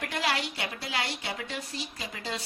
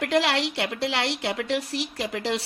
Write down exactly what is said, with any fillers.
capital I, capital I, capital C, capital